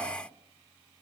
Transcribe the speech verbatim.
(no speech)